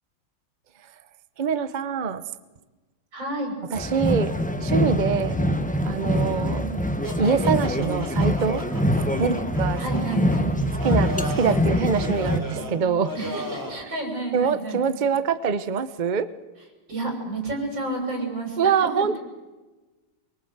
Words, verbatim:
姫野さん、はい。私、趣味で、あの、家探しのサイト、ね、がはいはい。好きな、好きだっていう変な趣味があるんですけど、はいはい気も、気はいはい。持ち分かったりします？いや、めちゃめちゃわかります。うわー、ほん